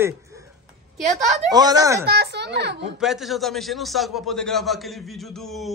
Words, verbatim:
Que eu tô dormindo, você tá sonando. O Peterson tá mexendo no saco pra poder gravar aquele vídeo do...